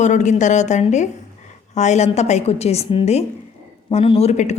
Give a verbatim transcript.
కూర ఉడికిన తర్వాత అండి ఆయిల్ అంతా పైకి వచ్చేసింది. మనం నూరి పెట్టుకున్న